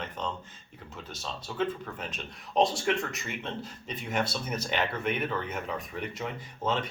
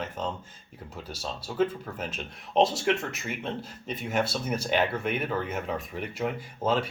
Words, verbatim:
my thumb, you can put this on. So good for prevention. Also, it's good for treatment. If you have something that's aggravated or you have an arthritic joint, a lot of people